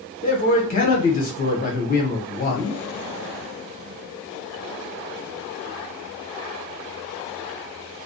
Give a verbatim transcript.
Therefore, it cannot be destroyed by the whim of one.